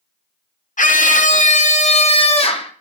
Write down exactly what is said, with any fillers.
(no speech)